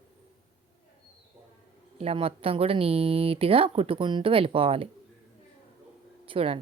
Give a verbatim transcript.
ఇలా మొత్తం కూడా నీట్గా కుట్టుకుంటూ వెళ్ళిపోవాలి. చూడండి.